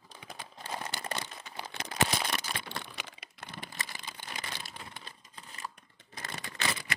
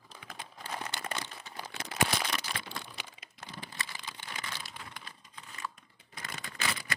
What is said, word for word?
(no speech)